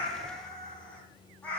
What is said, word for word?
(no speech)